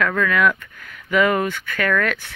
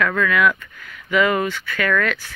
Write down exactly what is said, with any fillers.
covering up those carrots.